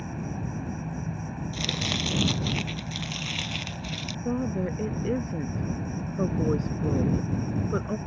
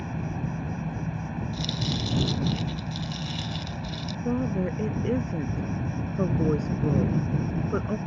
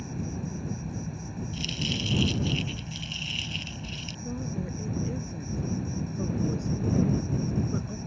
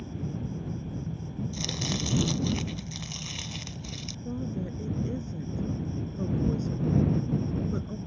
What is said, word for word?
Father, it isn't. Her voice broke. But